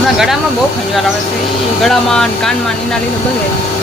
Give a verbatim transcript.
ગળામાં બહુ ખંજવાળ આવે છે, ગળામાં કાનમાં એના લીધે બધે